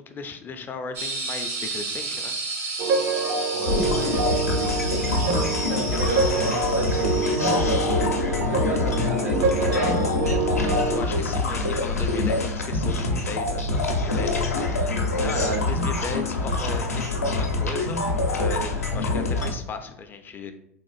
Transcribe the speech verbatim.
que deixar a ordem mais decrescente, né? Eu acho que esse aqui é dois mil e dez, esqueci dois mil e dez, cara, dois mil e dez, uma coisa, eu acho que é até mais fácil da gente